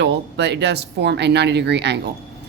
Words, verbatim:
but it does form a ninety degree angle.